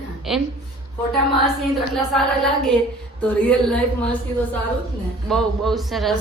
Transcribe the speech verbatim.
એમ ફોટામાં હસીએ તો એટલા સારા લાગે તો રિયલ લાઈફમાં હસી તો સારું જ ને. બહુ બહુ સરસ.